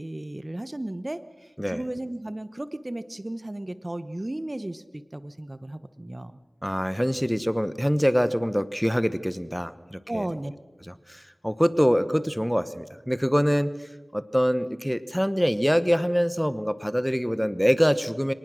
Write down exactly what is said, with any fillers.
얘기를 하셨는데 네. 지금을 생각하면 그렇기 때문에 지금 사는 게 더 유의미해질 수도 있다고 생각을 하거든요. 아 현실이 쪼금 '현재가 쪼금 더 귀하게 느껴진다.' 이렇게 어 네. 느끼는 거죠. 어 그것도 그것도 좋은 것 같습니다. 근데 그거는 어떤 이렇게 사람들이랑 이야기하면서 뭔가 받아들이기보다는 내가 죽음에